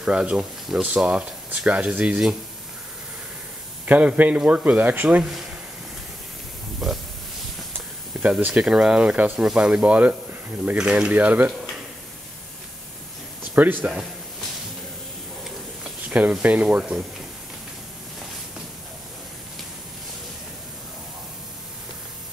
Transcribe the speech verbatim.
fragile, real soft, scratches easy. Kind of a pain to work with actually, but we've had this kicking around and a customer finally bought it. I'm gonna make a vanity out of it. It's pretty stuff. It's kind of a pain to work with.